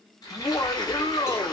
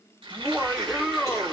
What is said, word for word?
You are in love.